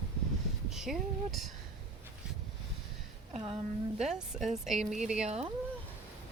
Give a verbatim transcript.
Cute. Um, this is a medium.